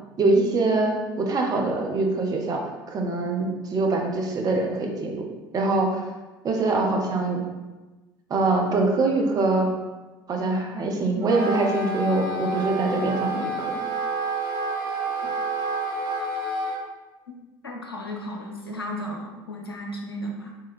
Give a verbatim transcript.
有一些不太好的预科学校，可能只有百分之十的人可以进入。然后优斯劳好像，呃，本科预科好像还行，我也不太清楚，因为我我不是在这边上的预科。再考虑考虑其他的国家之类的吧。